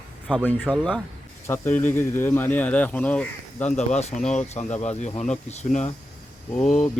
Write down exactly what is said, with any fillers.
পাব ইনশাল্লাহ। ছাত্রলীগের মানে এরা হনো দান্দাবাজ হনো চান্দাবাজি হনো কিছু না, ও